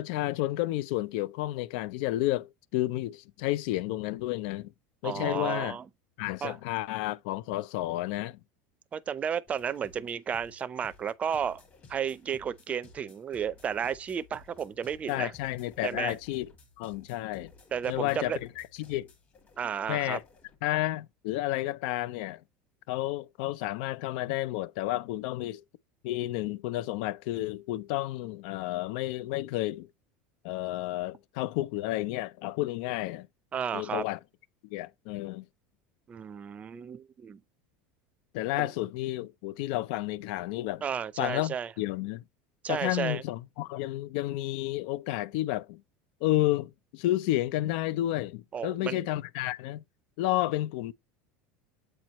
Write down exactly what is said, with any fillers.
ประชาชนก็มีส่วนเกี่ยวข้องในการที่จะเลือกคือมีใช้เสียงตรงนั้นด้วยนะไม่ใช่ว่าผ่านสภาของสสนะก็จำได้ว่าตอนนั้นเหมือนจะมีการสมัครแล้วก็ใครเกณฑ์กฎเกณฑ์ถึงหรือแต่ละอาชีพปะถ้าผมจะไม่ผิดนะใช่ในแต่ละอาชีพอ๋อใช่แต่แต่ผมจะเป็นอาชีพอ่าครับถ้าหรืออะไรก็ตามเนี่ยเขาเขาสามารถเข้ามาได้หมดแต่ว่าคุณต้องมีมีหนึ่งคุณสมบัติคือคุณต้องเอ่อไม่ไม่เคยเอ่อเข้าคุกหรืออะไรเงี้ยเอาพูดง่ายๆนะมีประวัติเนี่ยเอออืมแต่ล่าสุดนี่โหที่เราฟังในข่าวนี่แบบฟังแล้วเกี่ยวนะใช่ใช่สองยังยังมีโอกาสที่แบบเออซื้อเสียงกันได้ด้วยแล้วไม่ใช่ธรรมดานะล่อเป็นกลุ่ม